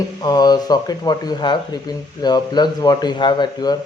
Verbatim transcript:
uh, socket what you have, three pin uh, plugs what you have at your